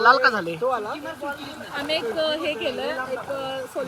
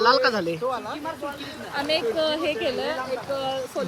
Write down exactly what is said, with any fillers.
लाल का झाले? आम्ही एक हे केलं, एक